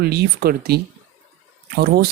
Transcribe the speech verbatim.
leave कर दी और वो